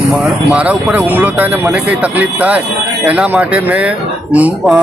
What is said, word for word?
મારા ઉપર હુમલો થાય ને મને કંઈ તકલીફ થાય એના માટે મેં